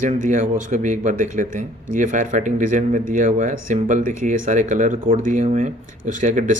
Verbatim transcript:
Reason दिया हुआ उसको भी एक बार देख लेते हैं। ये फायर फाइटिंग रीजन में दिया हुआ है, सिंबल देखिए, ये सारे कलर कोड दिए हुए हैं। उसके आगे